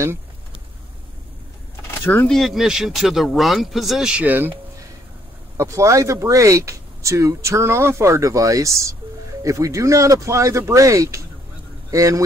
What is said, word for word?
turn the ignition to the run position, apply the brake to turn off our device. If we do not apply the brake and we